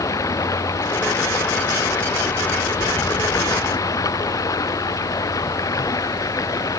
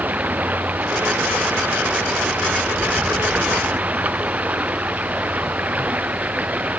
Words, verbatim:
(no speech)